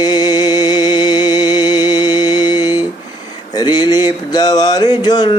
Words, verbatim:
relief দেওয়ার জন্য